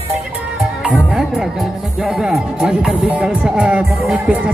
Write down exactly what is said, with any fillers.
Hendra kali ini menjaga masih tertinggal saat memimpin